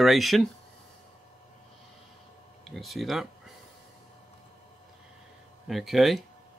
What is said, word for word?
Aeration. You can see that. Okay,